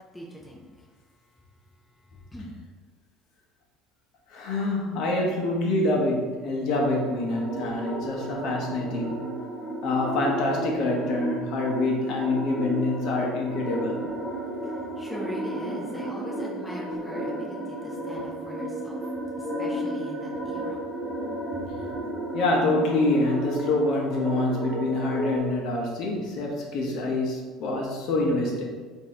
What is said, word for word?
teacher think? I absolutely love it. Elizabeth Bennet, uh, it's just a fascinating, uh, fantastic character. Her wit and independence are incredible. She really is. I always admired her ability to stand up for herself, especially in that era. Yeah, totally. And the slow burn romance between her and Darcy, Chef's kiss eyes was so invested.